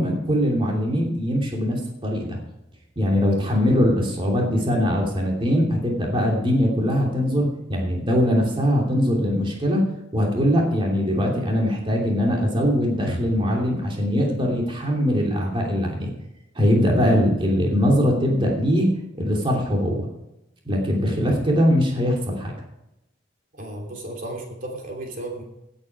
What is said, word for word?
كل المعلمين يمشوا بنفس الطريق ده. يعني لو تحملوا الصعوبات دي سنة أو سنتين هتبدأ بقى الدنيا كلها هتنظر، يعني الدولة نفسها هتنظر للمشكلة وهتقول لا، يعني دلوقتي أنا محتاج إن أنا أزود دخل المعلم عشان يقدر يتحمل الأعباء اللي عليه. هيبدأ بقى النظرة تبدأ ليه لصالحه هو، لكن بخلاف كده مش هيحصل حاجة. آه بص أنا بصراحة مش متفق قوي لسبب